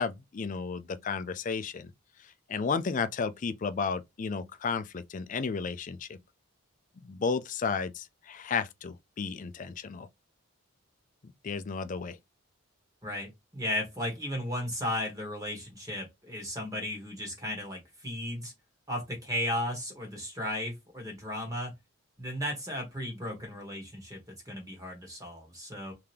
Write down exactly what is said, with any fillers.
have, you know, the conversation. And one thing I tell people about, you know, conflict in any relationship, both sides have to be intentional. There's no other way. Right. Yeah. If like even one side of the relationship is somebody who just kind of like feeds off the chaos or the strife or the drama, then that's a pretty broken relationship that's going to be hard to solve. So